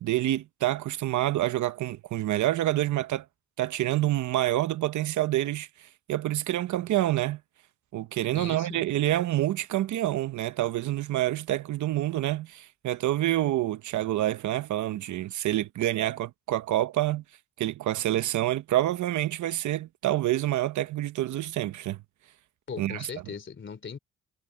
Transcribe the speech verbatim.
dele tá acostumado a jogar com, com os melhores jogadores, mas tá, tá tirando o maior do potencial deles, e é por isso que ele é um campeão, né? O, querendo ou não, ele, Isso. ele é um multicampeão, né? Talvez um dos maiores técnicos do mundo, né? Eu até ouvi o Thiago Leifert, né, falando de se ele ganhar com a, com a Copa, que ele, com a seleção, ele provavelmente vai ser talvez o maior técnico de todos os tempos, né? Pô, com Engraçado. certeza. Não tem.